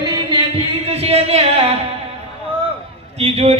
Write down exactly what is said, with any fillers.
તિજોરી